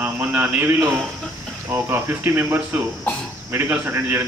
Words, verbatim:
మొన్న నేవీలో ఒక fifty members medicals attend చేయడం